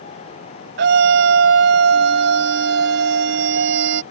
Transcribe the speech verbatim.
(no speech)